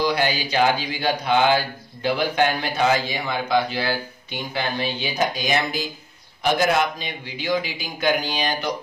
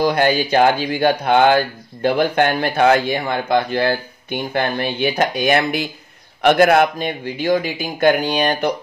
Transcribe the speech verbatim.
है ये चार जी बी का था, डबल फैन में था। ये हमारे पास जो है तीन फैन में, ये था ए एम डी। अगर आपने वीडियो एडिटिंग करनी है तो